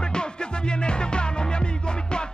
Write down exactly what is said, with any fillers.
precoz que se viene temprano, mi amigo, mi cuate.